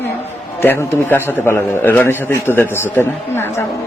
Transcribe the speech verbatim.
এখন তুমি কার সাথে পালাবে? রনির সাথে তো যেতেছো, তাই না? না, যাবো।